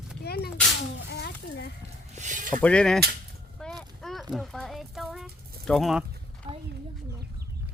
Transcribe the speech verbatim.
Phía năng cầu ác gì nè. Học bơi này. Bơi, ừ, được bơi trâu ha. Trâu hả?